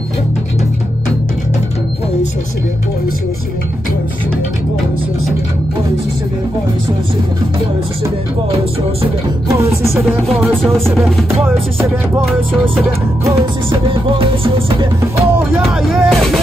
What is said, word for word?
我说十遍，我说十遍，我说十遍，我说十遍，我说十遍，我说十遍，我说十遍，我说十遍，我说十遍，我说十遍，我说十遍，我说十遍，我说十遍，我说十遍，哦呀耶！